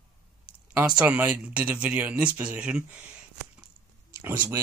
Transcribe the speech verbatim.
last time I did a video in this position was with